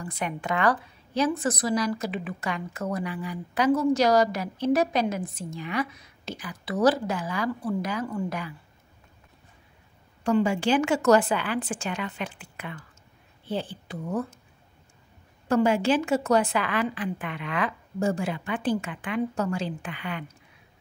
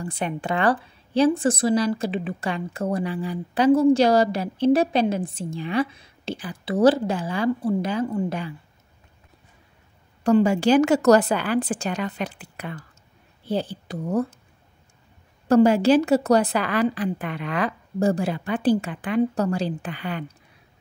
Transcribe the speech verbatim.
bank sentral yang susunan kedudukan, kewenangan, tanggung jawab, dan independensinya diatur dalam undang-undang. Pembagian kekuasaan secara vertikal, yaitu pembagian kekuasaan antara beberapa tingkatan pemerintahan.